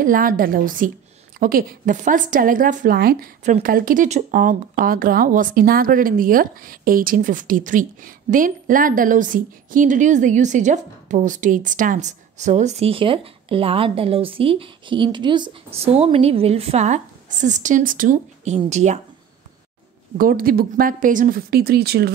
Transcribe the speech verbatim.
La Dalhousie. Okay, the first telegraph line from Calcutta to Agra was inaugurated in the year eighteen fifty-three. Then La Dalhousie, he introduced the usage of postage stamps. So see here, La Dalhousie, he introduced so many welfare systems to India. Go to the book back page number fifty-three, children.